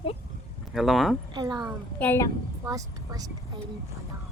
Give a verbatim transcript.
వెళ్దామా? వెళ్దాం వెళ్దాం ఫస్ట్ ఫస్ట్ ఐ